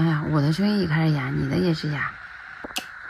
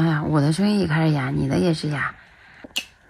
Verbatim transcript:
哎呀，我的声音也开始哑，你的也是哑。